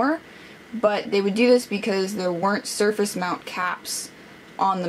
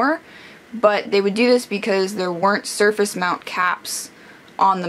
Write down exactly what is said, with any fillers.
but they would do this because there weren't surface mount caps on the